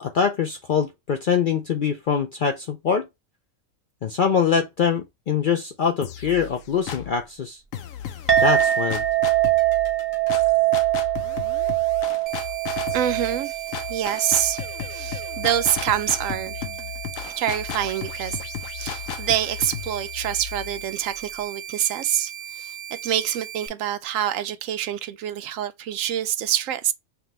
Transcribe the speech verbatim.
Attackers called pretending to be from tech support, and someone let them in just out of fear of losing access. That's wild. Mm-hmm. Yes. Those scams are terrifying because they exploit trust rather than technical weaknesses. It makes me think about how education could really help reduce this risk.